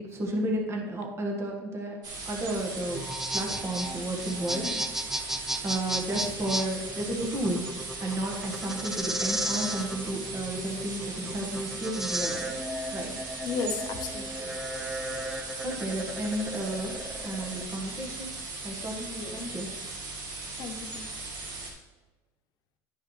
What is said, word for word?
social media and uh, the, the other the platforms was involved uh, just for as a tool and not as something to depend on, something to uh, something that will help me escape into life, right? Yes, absolutely. Okay, let's end uh, uh, this conversation. Nice talking to you. Thank you. Thank you.